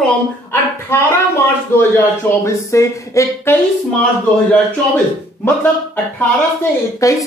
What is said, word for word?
from अठारह मार्च दो हज़ार चौबीस से इक्कीस मार्च दो हज़ार चौबीस, मतलब अठारह से इक्कीस